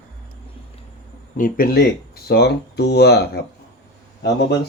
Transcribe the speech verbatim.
นี่เป็นเลขสองตัวครับเอามาเบิ่ง